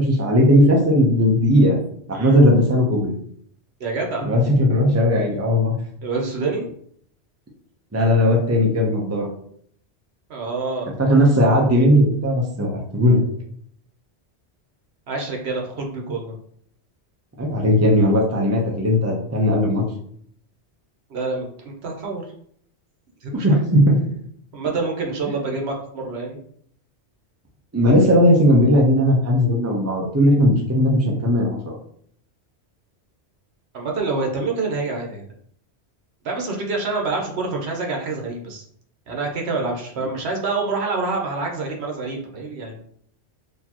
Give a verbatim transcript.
مش عليه تاني في نفس الدقيقة، راح نزل لبسها له كوبري. يا جدع. الواد شكله كان وحش أوي يعني، اه والله. الواد السوداني. لا لا لا، الواد تاني كان نضارة. كان اه. فاكر نفسه هيعدي مني وبتاع، بس وقعتهولي. عاش رجاله، فخور بيك والله. عيب عليك يا ابني والله، تعليماتك اللي انت بتعمل قبل الماتش. لا لا، انت أنت هتحور، متهمش نفسك. عامة ممكن ان شاء الله ابقى جاي معاك في مره يعني. ما لسه بقى ياسين جنبنا عايزين نعمل حجز بينا وبين بعض، قلت له ان احنا المشكلة ان احنا مش هنكمل الماتشات. عامة لو هتعملوا كده انا هاجي عادي يعني. لا بس مشكلتي عشان انا ما بلعبش كوره، فمش عايز اجي على حاجه غريب بس. يعني انا كده كده ما بلعبش، فمش عايز بقى اقوم اروح العب اروح العب على حجز غريب مع ناس غريب، ايه يعني.